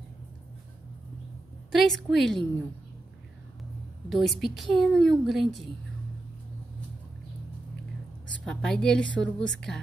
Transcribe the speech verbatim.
Três coelhinhos. Dois pequenos e um grandinho. Os papais deles foram buscar